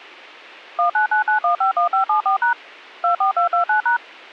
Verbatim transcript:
(no speech)